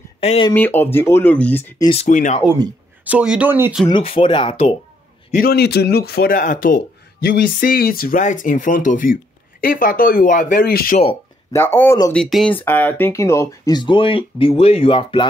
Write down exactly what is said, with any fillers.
enemy of the Oloris is Queen Naomi. So you don't need to look further at all. You don't need to look further at all. You will see it right in front of you. If at all you are very sure that all of the things I am thinking of is going the way you have planned,